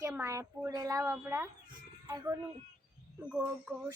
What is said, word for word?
আজকে মায়াপুর এলাম আমরা এখন গো গো